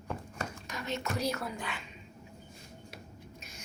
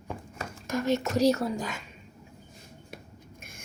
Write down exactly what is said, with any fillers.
Давай кури, Гонда.